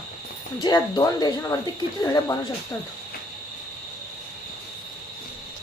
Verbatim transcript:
म्हणजे या दोन देशांवरती किती धडे बनवू शकतात.